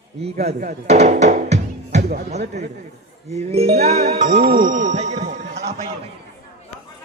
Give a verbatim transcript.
ఈ కాదు అదిగో మొదటి